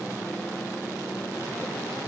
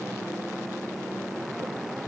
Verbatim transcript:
(no speech)